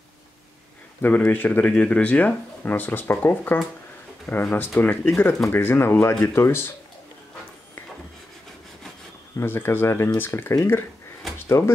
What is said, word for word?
Добрый вечер, дорогие друзья. У нас распаковка настольных игр от магазина Lady Toys. Мы заказали несколько игр, чтобы